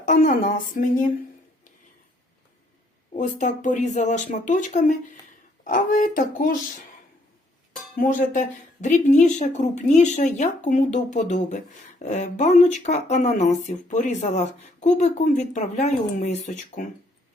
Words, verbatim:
Ананас мені ось так порізала шматочками, а ви також можете дрібніше, крупніше, як кому до вподоби. Баночка ананасів порізала кубиком, відправляю у мисочку.